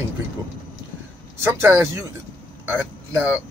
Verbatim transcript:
people. Sometimes you, I, now